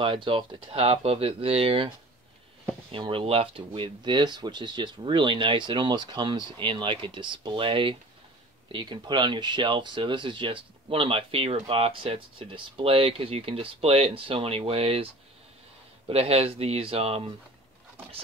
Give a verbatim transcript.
slides off the top of it there. And we're left with this, which is just really nice. It almost comes in like a display that you can put on your shelf. So this is just one of my favorite box sets to display, because you can display it in so many ways. But it has these um,